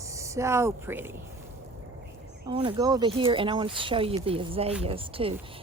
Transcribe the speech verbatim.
So pretty. I want to go over here and I want to show you the azaleas too.